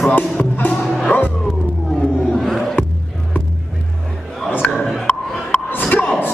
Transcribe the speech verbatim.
From oh. Let's go.